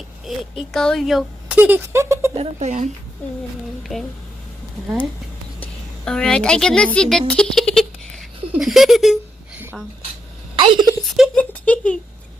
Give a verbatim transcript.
I- ikaw yung meron pa yan? Okay. Uh-huh. Alright, I cannot see the teeth. I see the teeth.